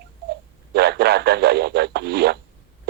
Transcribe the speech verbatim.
Kira-kira ada nggak yang bagi yang